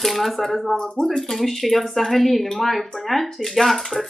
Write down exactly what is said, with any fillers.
У нас зараз з вами будуть, тому що я взагалі не маю поняття, як працює